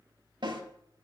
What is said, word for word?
(no speech)